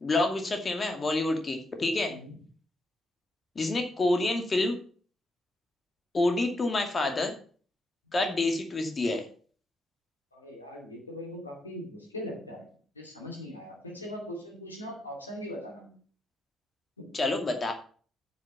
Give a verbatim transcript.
Blockbuster film है बॉलीवुड की, ठीक है, जिसने Korean film OD to my father का देसी ट्विस्ट दिया है। अरे यार ये तो मेरे को काफी मुश्किल लगता है, मुझे समझ नहीं आया। फिर से मैं क्वेश्चन पूछना, ऑप्शन भी बताना। चलो बता।